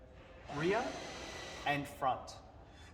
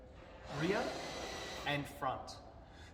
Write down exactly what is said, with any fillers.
rear and front.